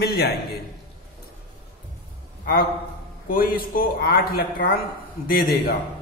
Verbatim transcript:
मिल जाएंगे। अब कोई इसको आठ इलेक्ट्रॉन दे देगा